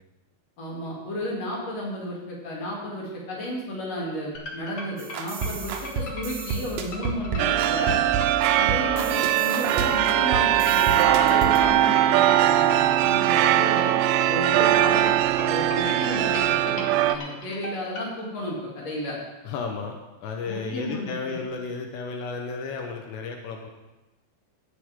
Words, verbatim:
ஆமா. ஒரு நாப்பது, அம்பது வருஷ க நாப்பது வருஷ கதைன்னு சொல்லலாம் இந்த நடந்தது. நாப்பது வருஷத்த சுருக்கி ஒரு மூணு மணி நேரத்துல தேவையில்லாததெல்லாம் தூக்கணும் இப்ப கதையில. ஆமா. அது எது தேவையுள்ளது, எது தேவையில்லாததுங்கிறதே அவங்களுக்கு நெறைய குழப்பம்.